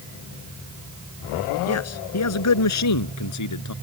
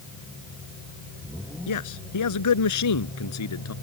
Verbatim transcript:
Yes, he has a good machine, conceded Tom.